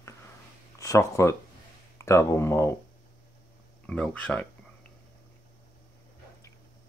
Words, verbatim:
chocolate double malt milkshake.